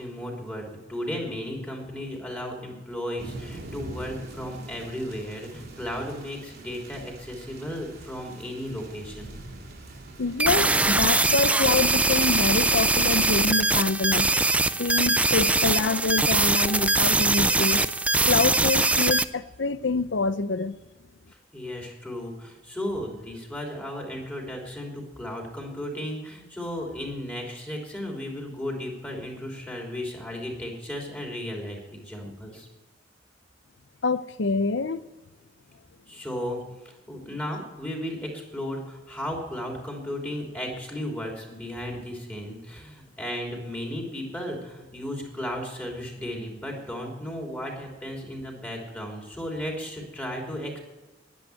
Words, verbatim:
Remote work. Today, many companies allow employees to work from everywhere. Cloud makes data accessible from any location. Yes, that's why cloud became very popular during the pandemic. Teams could collaborate online without meetings. Cloud tools made everything possible. Yes, true. So this was our introduction to cloud computing. So in next section, we will go deeper into service architectures and real life examples. Okay. So now we will explore how cloud computing actually works behind the scene. And many people use cloud service daily but don't know what happens in the background. So let's try to